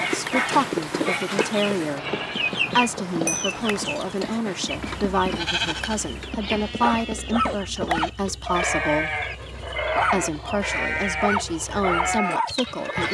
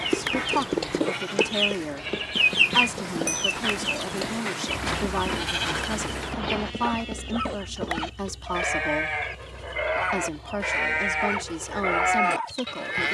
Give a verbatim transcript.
were talking to the hidden terrier, as to whom the proposal of an ownership divided with her cousin had been applied as impartially as possible, as impartially as Bunchy's own somewhat fickle and